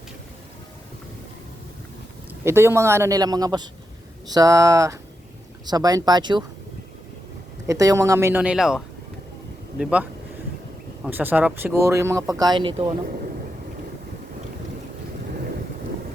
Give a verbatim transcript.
Ito yung mga ano nila mga boss sa sa Bayan Patio. Ito yung mga menu nila oh. 'Di ba? Ang sasarap siguro yung mga pagkain dito ano.